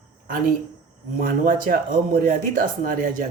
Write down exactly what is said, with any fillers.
आणि मानवाच्या अमर्यादित असणाऱ्या ज्या